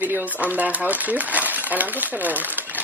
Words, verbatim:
videos on that how to, and I'm just gonna